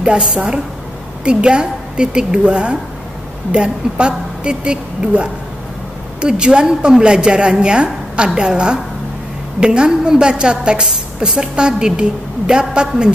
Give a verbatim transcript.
dasar tiga titik dua dan empat titik dua. Tujuan pembelajarannya adalah dengan membaca teks, peserta didik dapat menjadi